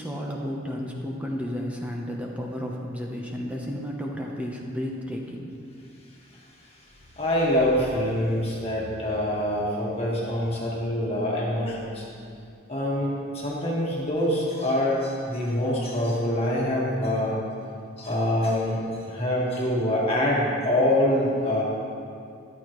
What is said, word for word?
It's all about unspoken desires and the power of observation. The cinematography is breathtaking. I love films that uh, focus on subtle uh, emotions. Um, sometimes those are the most powerful. I have uh, um, have to uh, add all uh,